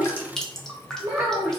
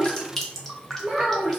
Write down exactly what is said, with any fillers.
No.